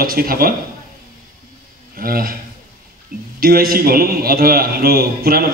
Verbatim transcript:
लक्ष्मी थापा डिवाइसी भनौँ अथवा हाम्रो पुरानो